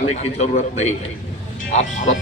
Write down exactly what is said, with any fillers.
की जरूरत नहीं। आप